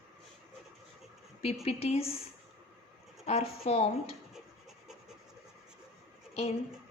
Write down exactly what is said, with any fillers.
P P Ts are formed in